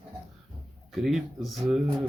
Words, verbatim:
Кріт з